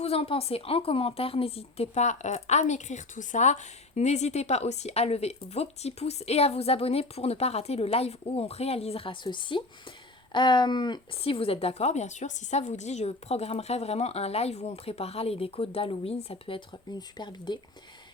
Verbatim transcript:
vous en pensez en commentaire. N'hésitez pas euh, à m'écrire tout ça. N'hésitez pas aussi à lever vos petits pouces et à vous abonner pour ne pas rater le live où on réalisera ceci. Euh, si vous êtes d'accord, bien sûr, si ça vous dit, je programmerai vraiment un live où on préparera les décos d'Halloween. Ça peut être une superbe idée.